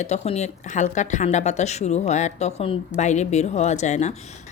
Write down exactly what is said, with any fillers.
তখনই হালকা ঠান্ডা বাতাস শুরু হয় আর তখন বাইরে বের হওয়া যায় না।